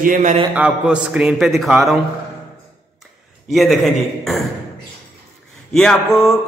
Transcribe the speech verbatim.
ये मैंने आपको स्क्रीन पे दिखा रहा हूं, ये देखें जी, ये आपको